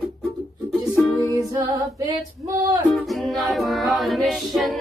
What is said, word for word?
Just squeeze a bit more. Tonight we're on a mission.